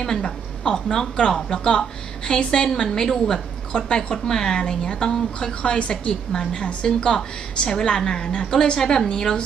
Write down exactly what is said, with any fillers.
ให้มันแบบออกนอกกรอบแล้วก็ให้เส้นมันไม่ดูแบบคดไปคดมาอะไรเงี้ยต้องค่อยๆสะกิดมันค่ะซึ่งก็ใช้เวลานานนะก็เลยใช้แบบนี้เรา